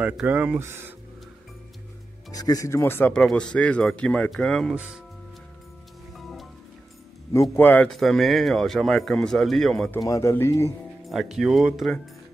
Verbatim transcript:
Marcamos. Esqueci de mostrar para vocês, ó, aqui marcamos. No quarto também, ó, já marcamos ali, ó, uma tomada ali, aqui outra.